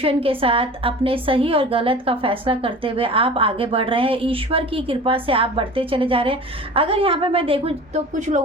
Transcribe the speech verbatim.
के साथ अपने सही और गलत का फैसला करते हुए आप आगे बढ़ रहे हैं। ईश्वर की कृपा से आप बढ़ते चले जा रहे हैं। अगर यहाँ पे मैं देखूँ तो कुछ लोग